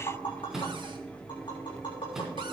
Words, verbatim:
(no speech)